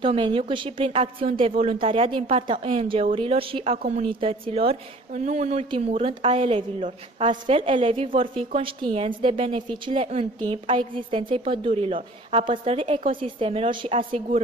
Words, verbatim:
domeniu, cât și prin acțiuni de voluntariat din partea O N G-urilor și a comunităților, nu în ultimul rând a elevilor. Astfel, elevii vor fi conștienți de beneficiile în timp a existenței pădurilor, a păstrării ecosistemelor și asigurării